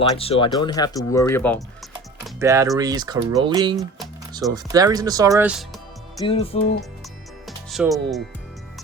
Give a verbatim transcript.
light, so I don't have to worry about batteries corroding. So there is the Saurus, beautiful. So